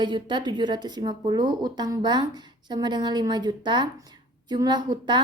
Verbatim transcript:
dua juta tujuh ratus lima puluh, utang bank sama dengan lima juta, jumlah hutang